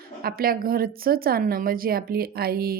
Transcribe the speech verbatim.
आपल्या घरचंच अन्न म्हणजे आपली आई,